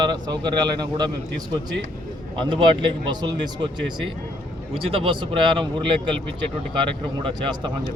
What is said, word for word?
సౌకర్యాలైనా కూడా మేము తీసుకొచ్చి అందుబాటులోకి బస్సులు తీసుకొచ్చేసి ఉచిత బస్సు ప్రయాణం ఊర్లోకి కల్పించేటువంటి కార్యక్రమం కూడా చేస్తామని చెప్పి